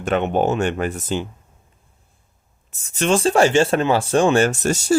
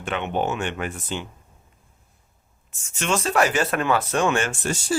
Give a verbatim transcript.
Dragon Ball, né? Mas assim, se você vai ver essa animação, né? Você, você